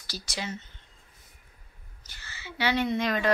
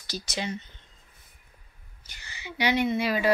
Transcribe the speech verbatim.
Kitchen. ഞാൻ ഇന്നിവിടെ